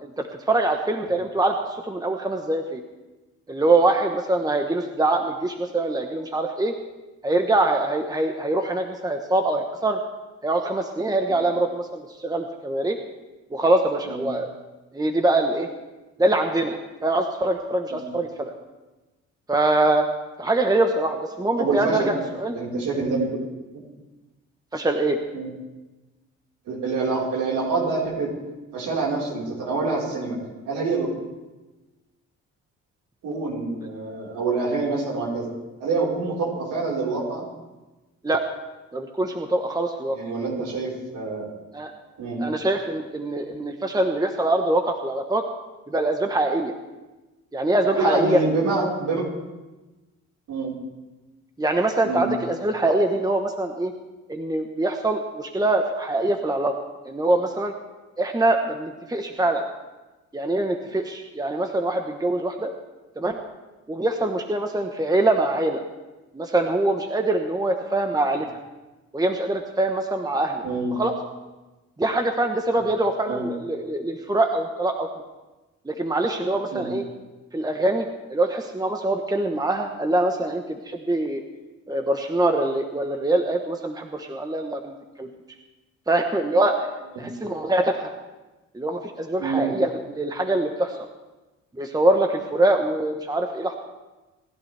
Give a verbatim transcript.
انت بتتفرج على الفيلم تقريبا بتبقى عارف قصته من اول خمس دقايق فيه، اللي هو واحد مثلا هيجي له استدعاء من الجيش مثلا، ولا هيجي له مش عارف ايه، هيرجع هي... هي... هيروح هناك مثلا هيتصاب او هيتكسر، هيقعد خمس سنين، هيرجع يلاقي مراته مثلا بتشتغل في كباريه وخلاص يا باشا. هو هي دي بقى الايه، ده اللي عندنا، فاهم؟ عايز تتفرج تتفرج، مش عايز تتفرج تتفرج. ف حاجه غريبه بصراحه. بس المهم انت يعني نرجع للسؤال، انت شايف ان فشل ايه؟ العلاقات ده فكره فشلها نفسه اللي تتناولها السينما، هل هي بتكون او الاغاني مثلا وهكذا، هل هي بتكون مطابقه فعلا للواقع؟ لا، ما بتكونش مطابقه خالص للواقع. يعني ولا انت شايف؟ آه انا شايف ان ان الفشل اللي بيحصل على ارض الواقع في العلاقات بيبقى الاسباب حقيقيه. يعني ايه اسباب حقيقيه؟ بما بما يعني مثلا انت عندك الاسباب الحقيقيه دي اللي هو مثلا ايه، ان بيحصل مشكله حقيقيه في العلاقه، ان هو مثلا احنا ما بنتفقش فعلا. يعني ايه ما بنتفقش؟ يعني مثلا واحد بيتجوز واحده تمام، وبيحصل مشكله مثلا في عيله مع عيله، مثلا هو مش قادر ان هو يتفاهم مع عائلتها وهي مش قادره تتفاهم مثلا مع اهله، فخلاص دي حاجه فعلا، ده سبب يدعو فعلا للفراق او الطلاق او كده. لكن معلش اللي هو مثلا ايه في الاغاني، اللي هو تحس ان هو مثلا هو بيتكلم معاها قال لها مثلا انت بتحبي برشلونه ولا الريال؟ قالت له مثلا بحب برشلونه، قال لها يلا ما تتكلمش، فاهم؟ اللي هو تحس المواضيع تافهه، اللي هو ما فيش اسباب حقيقيه للحاجه اللي بتحصل، بيصور لك الفراق ومش عارف ايه لحظه.